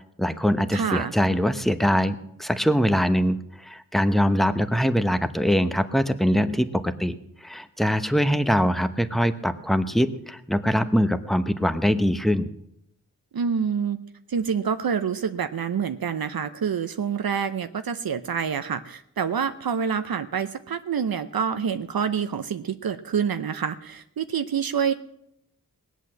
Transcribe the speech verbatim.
หลายคนอาจจะค่ะเสียใจหรือว่าเสียดายสักช่วงเวลาหนึ่งการยอมรับแล้วก็ให้เวลากับตัวเองครับก็จะเป็นเรื่องที่ปกติจะช่วยให้เราอะครับค่อยๆปรับความคิดแล้วก็รับมือกับความผิดหวังได้ดีขึ้นอืมจริงๆก็เคยรู้สึกแบบนั้นเหมือนกันนะคะคือช่วงแรกเนี่ยก็จะเสียใจอะค่ะแต่ว่าพอเวลาผ่านไปสักพักหนึ่งเนี่ยก็เห็นข้อดีของสิ่งที่เกิดขึ้นอะนะคะวิธีที่ช่วย